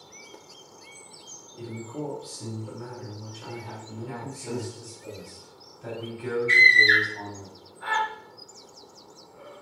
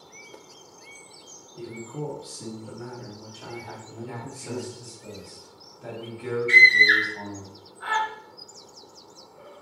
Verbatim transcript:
Even the corpse seemed a matter in which I have no concern, that we go to praise on.